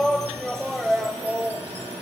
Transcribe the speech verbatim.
(no speech)